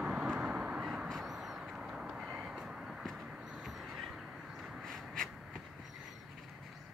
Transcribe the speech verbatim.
(no speech)